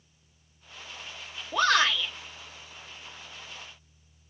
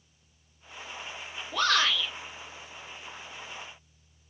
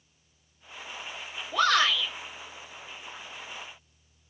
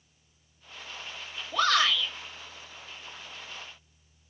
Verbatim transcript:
Why?